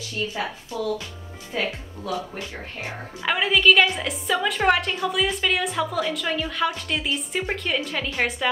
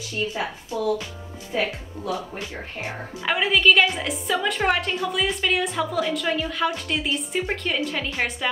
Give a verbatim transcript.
achieve that full thick look with your hair. I want to thank you guys so much for watching. Hopefully this video is helpful in showing you how to do these super cute and trendy hairstyles.